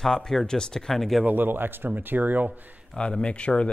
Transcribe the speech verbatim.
top here just to kind of give a little extra material uh, to make sure that